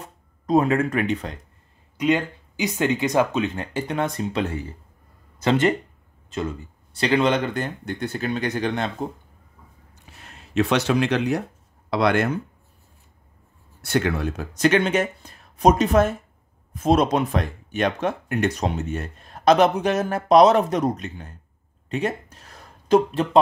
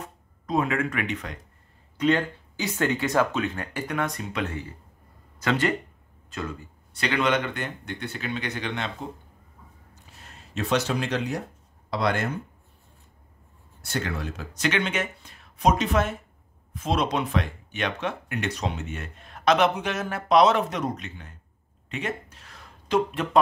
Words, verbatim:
Two hundred twenty five. Clear? इस तरीके से आपको लिखना है, इतना सिंपल है ये, समझे? चलो भी सेकंड वाला करते हैं, देखते हैं सेकंड में कैसे करना है आपको। ये फर्स्ट हमने कर लिया, अब आ रहे हैं हम सेकंड वाले पर। सेकंड में क्या है? Forty five four upon five, ये आपका इंडेक्स फॉर्म में दिया है। अब आपको क्या करना है? पावर ऑफ द रूट लिखना है, ठीक है? तो जब